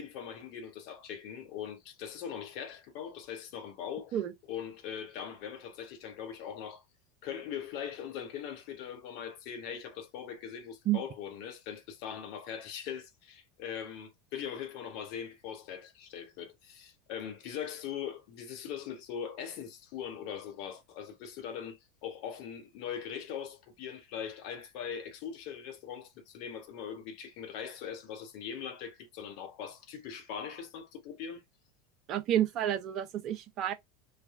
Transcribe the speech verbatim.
jeden Fall mal hingehen und das abchecken. Und das ist auch noch nicht fertig gebaut, das heißt, es ist noch im Bau. Cool. Und äh, damit werden wir tatsächlich dann, glaube ich, auch noch, könnten wir vielleicht unseren Kindern später irgendwann mal erzählen, hey, ich habe das Bauwerk gesehen, wo es mhm. gebaut worden ist, wenn es bis dahin nochmal fertig ist. Ähm, will ich auf jeden Fall nochmal sehen, bevor es fertiggestellt wird. Ähm, wie sagst du, wie siehst du das mit so Essenstouren oder sowas? Also bist du da dann auch offen, neue Gerichte auszuprobieren, vielleicht ein, zwei exotischere Restaurants mitzunehmen, als immer irgendwie Chicken mit Reis zu essen, was es in jedem Land ja gibt, sondern auch was typisch Spanisches dann zu probieren? Auf jeden Fall, also das, was ich weiß,